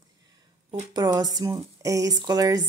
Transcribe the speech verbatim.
O próximo é esse colarzinho.